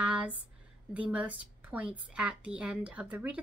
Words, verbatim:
has the most points at the end of the read